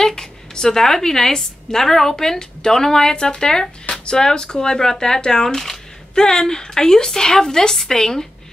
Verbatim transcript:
So that would be nice. Never opened. Don't know why it's up there. So that was cool. I brought that down. Then I used to have this thing